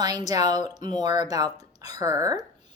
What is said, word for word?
find out more about her